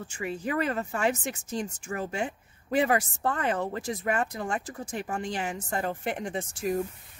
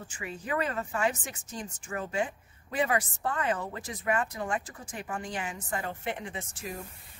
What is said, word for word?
tree. Here we have a five sixteenths drill bit. We have our spile, which is wrapped in electrical tape on the end so that it'll fit into this tube.